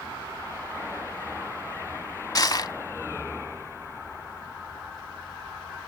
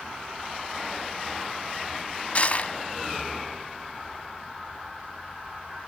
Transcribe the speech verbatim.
(no speech)